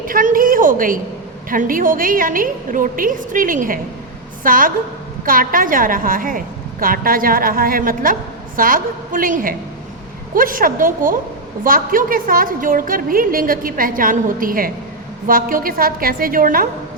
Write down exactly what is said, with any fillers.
ठंडी हो गई, ठंडी हो गई यानी रोटी स्त्रीलिंग है। साग काटा जा रहा है, काटा जा रहा है मतलब साग पुल्लिंग है। कुछ शब्दों को वाक्यों के साथ जोड़कर भी लिंग की पहचान होती है। वाक्यों के साथ कैसे जोड़ना,